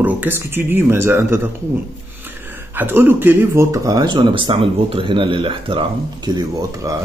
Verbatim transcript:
Qu'est-ce que tu dis؟ ماذا أنت تقول؟ هتقولوا كيلي فوتغاج، وأنا بستعمل فوتر هنا للاحترام. كيلي فوتغاج